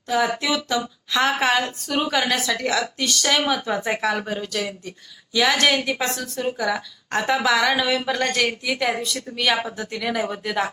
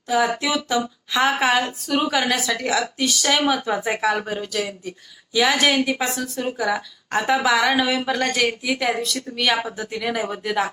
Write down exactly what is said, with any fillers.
तर अतिउत्तम. हा काळ सुरू करण्यासाठी अतिशय महत्वाचा आहे कालभैरव जयंती. या जयंतीपासून सुरू करा. आता बारा नोव्हेंबरला जयंती, त्या दिवशी तुम्ही या पद्धतीने नैवेद्य दाखवा.